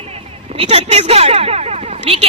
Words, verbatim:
मी Chhattisgarh मी